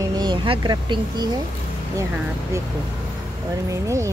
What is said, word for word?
मैंने यहाँ ग्राफ्टिंग की है, यहाँ आप देखो, और मैंने